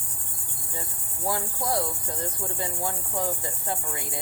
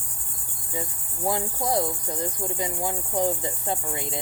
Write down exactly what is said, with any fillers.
this one clove, so this would have been one clove that separated.